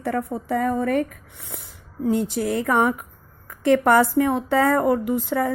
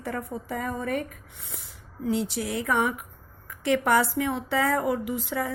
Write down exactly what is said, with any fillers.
तरफ होता है और एक नीचे, एक आँख के पास में होता है और दूसरा